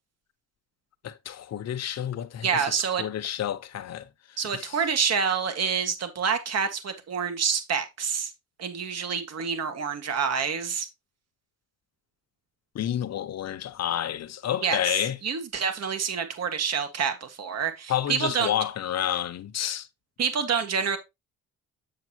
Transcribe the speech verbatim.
A tortoiseshell? What the heck is Yeah, a so a tortoiseshell cat? so a tortoiseshell is the black cats with orange specks and usually green or orange eyes. Green or orange eyes. Yes, Okay. you've definitely seen a tortoiseshell cat before. Probably People just don't walking around. people don't generally